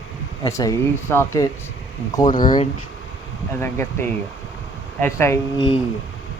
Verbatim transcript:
S A E sockets in quarter inch, and then get the S A E